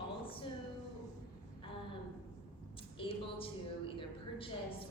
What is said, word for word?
Also um, able to either purchase